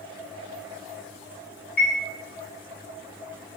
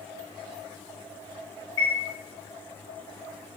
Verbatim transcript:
(no speech)